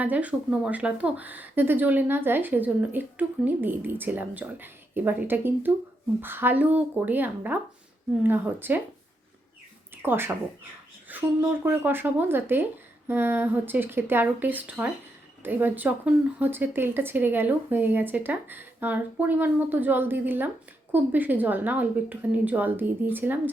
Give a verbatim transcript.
না যায়, শুকনো মশলা তো যাতে জ্বলে না যায় সেজন্য একটুখানি দিয়ে দিয়েছিলাম জল। এবার এটা কিন্তু ভালো করে আমরা হচ্ছে কষাবো, সুন্দর করে কষাবো যাতে হচ্ছে খেতে আরও টেস্ট হয়। তো এবার যখন হচ্ছে তেলটা ছেড়ে গেল, হয়ে গেছে এটা, আর পরিমাণ মতো জল দিয়ে দিলাম, খুব বেশি জল না, অল্প একটুখানি জল দিয়ে দিয়েছিলাম